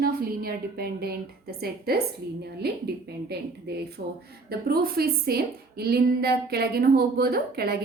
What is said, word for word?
of linear dependent, the set is linearly dependent. Therefore the proof is same. ಇಲ್ಲಿಂದ ಕೆಳಗಿನ ಹೋಗಬಹುದು, ಕೆಳಗಿನ